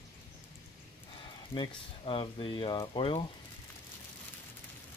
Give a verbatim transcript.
mix of the uh, oil